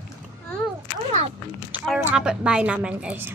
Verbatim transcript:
Harap. Harap kapitbahay namin guys.